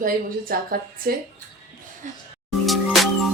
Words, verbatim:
ভাই বসে চা খাচ্ছে।